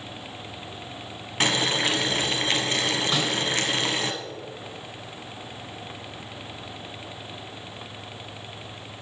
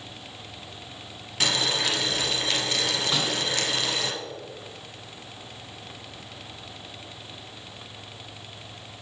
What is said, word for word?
(no speech)